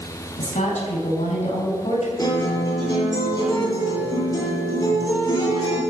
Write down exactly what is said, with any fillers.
The Scotch people lined all the portraits.